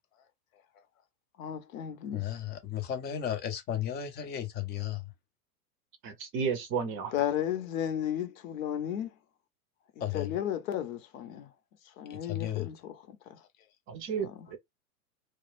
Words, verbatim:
آه که انگلیس. نه میخوام ببینم اسپانیا بهتر یا ایتالیا. قطعی اسپانیا. برای زندگی طولانی ایتالیا بهتر از اسپانیا. اسپانیا خیلی تخمی تر. آجی